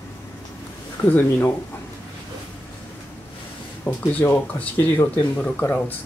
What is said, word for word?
福住の屋上貸し切り露天風呂からお伝